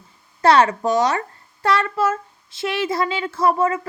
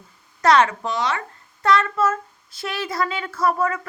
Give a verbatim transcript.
তারপর তারপর সেই ধানের খবর